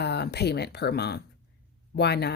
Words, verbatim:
um, payment per month. Why not?